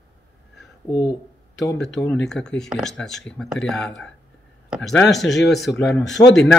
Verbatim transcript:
u tom betonu nikakvih vještačkih materijala. Naš današnji život se uglavnom svodi na